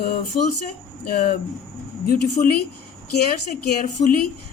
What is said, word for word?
full से, beautifully, care से carefully